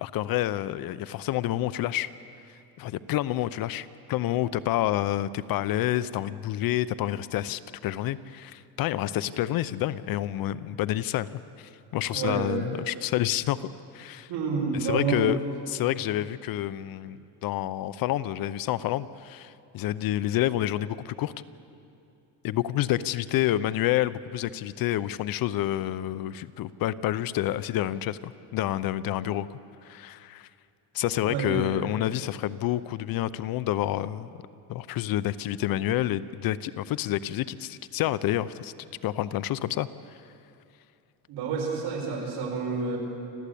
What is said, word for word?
Alors qu'en vrai, il y, a forcément des moments où tu lâches. Enfin, il y a plein de moments où tu lâches. Plein de moments où t'as pas, euh, t'es pas à l'aise, t'as envie de bouger, t'as pas envie de rester assis toute la journée. Pareil, on reste assis toute la journée, c'est dingue. Et on, on banalise ça. Moi, je trouve ça, Ouais. je trouve ça hallucinant. Et Hmm, c'est vrai que, non, c'est vrai que j'avais vu que hum, dans, en Finlande, j'avais vu ça en Finlande, ils avaient des- les élèves ont des journées beaucoup plus courtes et beaucoup plus d'activités euh, manuelles, beaucoup plus d'activités où ils font des choses, euh, pas, pas juste assis derrière une chaise, quoi, derrière un, derrière un bureau, quoi. Ça, c'est vrai ouais, que, à mon avis, ça ferait beaucoup de bien à tout le monde d'avoir euh, d'avoir plus de- d'activités manuelles et d'acti- en fait, c'est des activités qui, te qui te servent d'ailleurs. Tu peux apprendre plein de choses comme ça. bah ouais, c'est ça, et ça, ça rend.